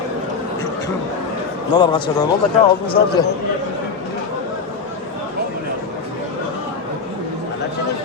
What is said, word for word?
Ne var kaç adam? Vallahi ka aldım sadece.